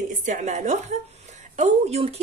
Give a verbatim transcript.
لاستعماله، أو يمكن